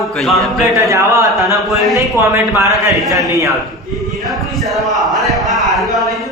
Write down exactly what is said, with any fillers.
Complete જ આવા તને કોઈ નહીં કોમેન્ટ મારા કઈ રિઝલ્ટ નહીં આવતું.